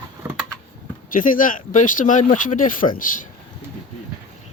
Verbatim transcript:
Do you think that booster made much of a difference?